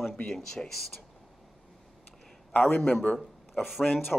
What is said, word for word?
on being chased. I remember a friend told